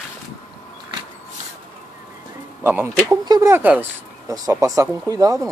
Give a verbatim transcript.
Ah, mas não tem como quebrar, cara. É só passar com cuidado, mano.